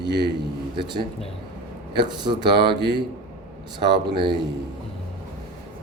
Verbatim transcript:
이의 이 됐지? 네. x 더하기 사분의 이 음.